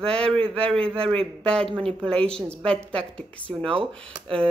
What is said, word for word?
very, very, very bad manipulations, bad tactics, you know. Uh,